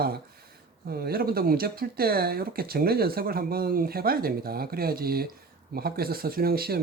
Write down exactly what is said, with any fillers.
어, 여러분도 문제 풀 때 이렇게 적는 연습을 한번 해봐야 됩니다. 그래야지 뭐 학교에서 서술형 시험